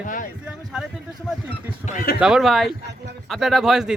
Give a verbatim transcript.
তারপর ভাই আপনার একটা ভয়েস দিন।